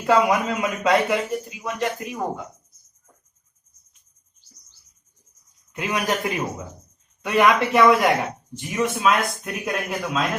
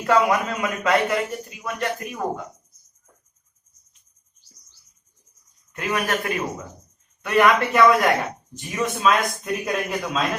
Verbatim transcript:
का वन में मल्टीप्लाई करेंगे थ्री वन जा थ्री होगा, थ्री वन जा थ्री होगा। तो यहाँ पे क्या हो जाएगा, जीरो से माइनस थ्री करेंगे तो माइनस